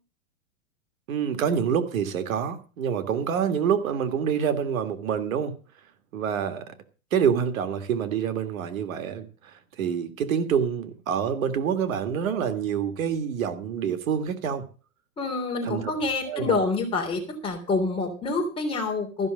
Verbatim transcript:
Ừm, có những lúc thì sẽ có, nhưng mà cũng có những lúc, a, mình cũng đi ra bên ngoài một mình, đúng hông? Và cái điều quan trọng là khi mà đi ra bên ngoài như vậy á, thì cái tiếng Trung ở bên Trung Quốc á bạn, nó rất là nhiều cái giọng địa phương khác nhau, Ừm, mình thành cũng thử có nghe tin đồn như vậy, tức là cùng một nước với nhau, cùng